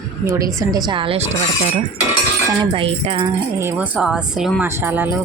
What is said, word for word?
Noodles అంటే చాలా ఇష్టపడతారు. కానీ బయట ఏవో సాసులు మసాలాలు